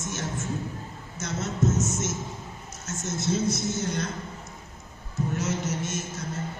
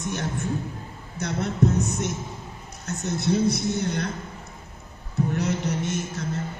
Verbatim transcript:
Merci à vous d'avoir pensé à ces jeunes filles-là pour leur donner quand même